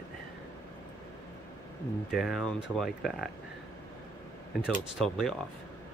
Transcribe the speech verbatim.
down to like that until it's totally off.